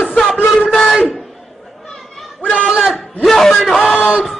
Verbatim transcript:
What's up, little Nay? With all that yelling homes.